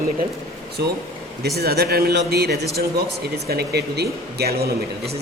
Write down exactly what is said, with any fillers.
meter. So this is other terminal of the resistance box. It is connected to the galvanometer. This is